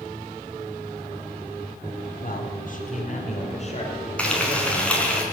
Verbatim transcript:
Well, she came at me over sure.